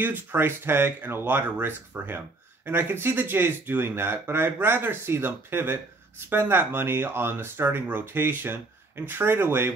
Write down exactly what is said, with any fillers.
Huge price tag and a lot of risk for him. And I can see the Jays doing that, but I'd rather see them pivot, spend that money on the starting rotation, and trade away